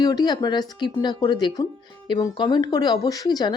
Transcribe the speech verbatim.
ভিডিওটি আপনারা স্কিপ না করে দেখুন এবং কমেন্ট করে অবশ্যই জানান